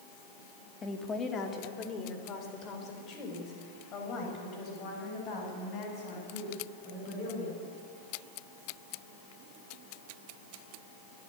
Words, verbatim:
And he pointed out to Eponine across the tops of the trees a light which was wandering about in the mansard roof of the pavilion.